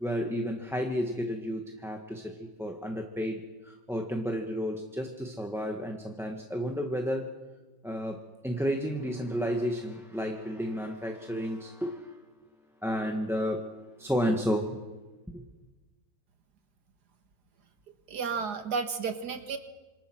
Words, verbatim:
where even highly educated youth have to settle for underpaid or temporary roles just to survive. And sometimes I wonder whether uh, encouraging decentralization, like building manufacturing and uh, so and so. Yeah, that's definitely